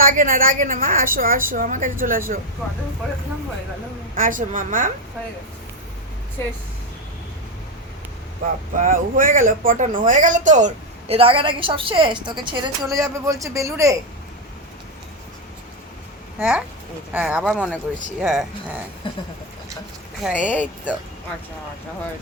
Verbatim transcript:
রাগে না রাগে না মা, আসো আসো আমার কাছে চলে আসো। আসো মামা, শেষ বাবা হয়ে গেল, পটানো হয়ে গেল তোর, এ রাগারাগি সব শেষ, তোকে ছেড়ে চলে যাবে বলছে বেলুড়ে। হ্যাঁ হ্যাঁ আবার মনে করেছি, হ্যাঁ হ্যাঁ হ্যাঁ এই তো। আচ্ছা আচ্ছা